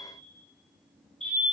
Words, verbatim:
(no speech)